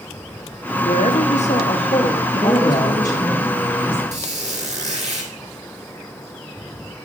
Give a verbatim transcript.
Wherever he saw a hole, one was